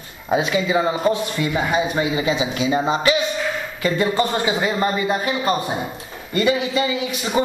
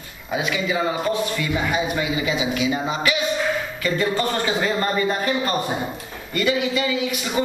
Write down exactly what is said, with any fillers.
علاش كندير انا القوس في حاله ما اذا كانت عندك هنا ناقص كدير القوس باش كتغير ما بداخل القوسين. اذا اثنان اكس